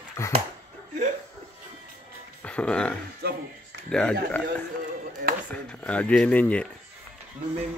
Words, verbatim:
Adwene nye